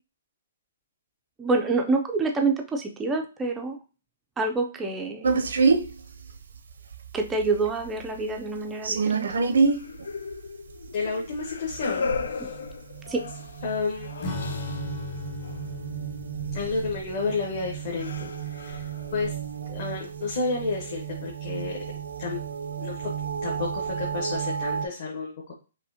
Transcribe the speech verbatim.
Bueno, no no completamente positiva, pero algo que Number three. que te ayudó a ver la vida de una manera Singing like a diferente. honeybee. De la última situación, Sí. am, algo que me ayudó a ver la vida diferente. Pues, ah, no sabría ni decirte porque tam no fue tampoco fue que pasó hace tanto, es algo un poco